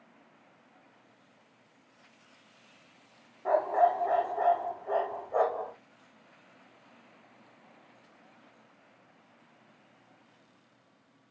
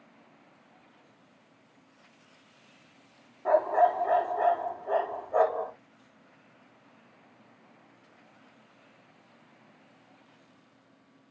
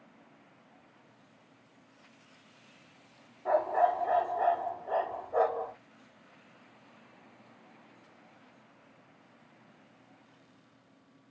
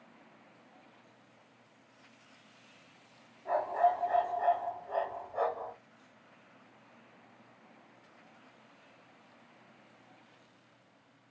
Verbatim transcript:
(no speech)